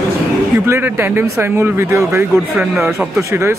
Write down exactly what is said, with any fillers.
You played a tandem simul with your very good friend uh, Saptarshi, right?